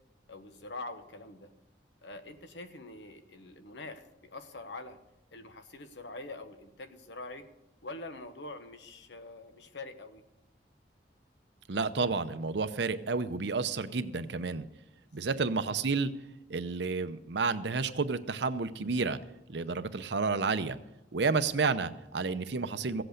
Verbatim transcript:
أو الزراعة والكلام ده، آه، أنت شايف إن المناخ بيأثر على المحاصيل الزراعية أو الإنتاج الزراعي، ولا الموضوع مش آه، مش فارق أوي؟ لأ طبعًا، الموضوع فارق أوي وبيأثّر جدًا كمان، بالذات المحاصيل اللي ما عندهاش قدرة تحمُّل كبيرة لدرجات الحرارة العالية، وياما سمعنا على إن في محاصيل م